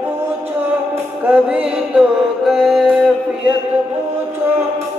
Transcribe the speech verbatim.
पूछो कभी तो कैफियत पूछो।